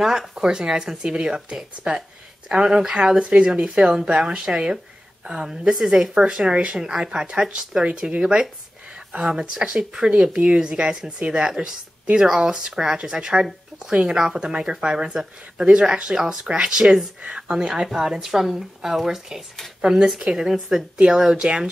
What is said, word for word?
Not, of course, you guys can see video updates, but I don't know how this video is going to be filmed, but I want to show you. Um, this is a first generation iPod Touch, thirty-two gigabytes. Um, it's actually pretty abused. You guys can see that. There's these are all scratches. I tried cleaning it off with a microfiber and stuff, but these are actually all scratches on the iPod. It's from uh, worst case, from this case. I think it's the D L O Jam